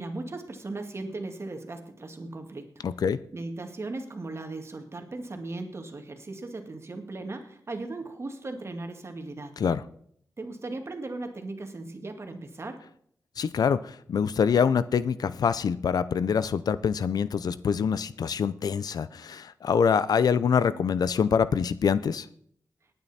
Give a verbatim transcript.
Mira, muchas personas sienten ese desgaste tras un conflicto. Ok. Meditaciones como la de soltar pensamientos o ejercicios de atención plena ayudan justo a entrenar esa habilidad. Claro. ¿Te gustaría aprender una técnica sencilla para empezar? Sí, claro. Me gustaría una técnica fácil para aprender a soltar pensamientos después de una situación tensa. Ahora, ¿hay alguna recomendación para principiantes?